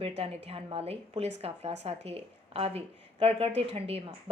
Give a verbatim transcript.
પીડિતાને ધ્યાનમાં લઈ પોલીસ કાફલા સાથે આવી કડકડતી ઠંડીમાં